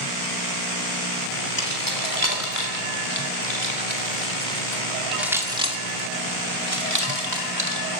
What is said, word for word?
(no speech)